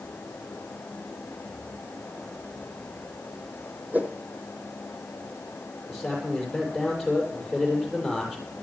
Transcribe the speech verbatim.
The sapling is bent down to it and fitted into the notch.